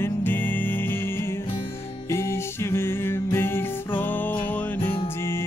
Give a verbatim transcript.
in dir, ich will mich freuen in dir.